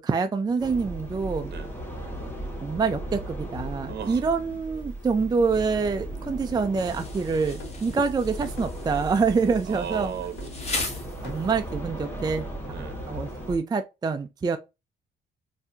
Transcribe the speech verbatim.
가야금 선생님도 네. 정말 역대급이다. 어. 이런 정도의 컨디션의 악기를 이 가격에 살 수는 없다. 이러셔서 어. 정말 기분 좋게 네. 어 구입했던 기억